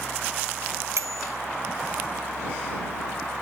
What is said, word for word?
(no speech)